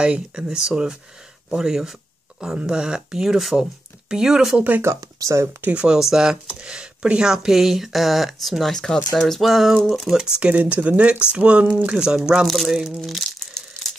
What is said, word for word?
and this sort of body of land there. Beautiful, beautiful pickup. So two foils there. Pretty happy. Uh, some nice cards there as well. Let's get into the next one because I'm rambling.